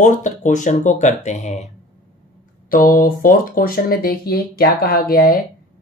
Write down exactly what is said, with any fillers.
Fourth question को करते हैं। तो फोर्थ क्वेश्चन में देखिए क्या कहा गया है